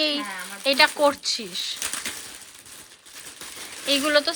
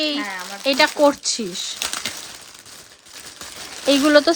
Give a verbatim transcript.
এটা করছিস, এইগুলো তো